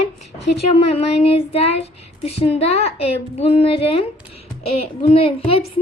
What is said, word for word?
ketçap mayonezler dışında e, bunların e, bunların hepsini